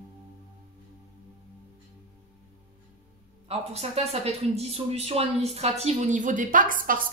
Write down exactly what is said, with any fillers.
Alors pour certains, ça peut être une dissolution administrative au niveau des P A C S, parce